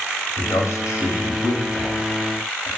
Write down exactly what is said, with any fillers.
Josh Stephen Woodcock